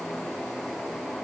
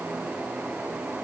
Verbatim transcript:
(no speech)